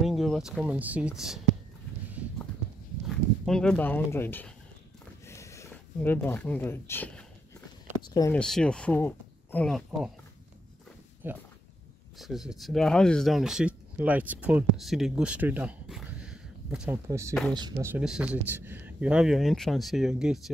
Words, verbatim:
Bring you over to come and sit. Hundred by hundred. Hundred by hundred. It's going to see a full all on all. Yeah. This is it. The house is down, you see lights pole, see they go straight down. Bottom place to go straight down. So this is it. You have your entrance here, your gate here.